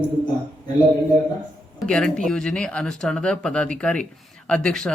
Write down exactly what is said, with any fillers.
guarantee ಯೋಜನೆ ಅನುಷ್ಠಾನದ ಪದಾಧಿಕಾರಿ ಅಧ್ಯಕ್ಷ